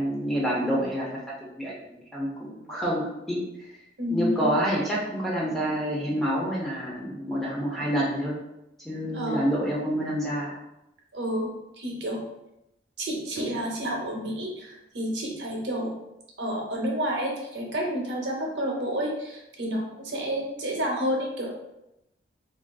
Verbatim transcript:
như là đội hay là tham gia tình nguyện thì không cũng không ít. Nếu Ừm. có thì chắc cũng có tham gia hiến máu hay là một tháng một hai lần thôi, chứ Ờ. đoàn đội em không có tham gia. Ừ, thì, kiểu, chị chị là chị học ở Mỹ, thì chị thấy, kiểu, ở ở nước ngoài ấy, thì cái cách mình tham gia các câu lạc bộ ấy, thì nó cũng sẽ dễ dàng hơn ấy, kiểu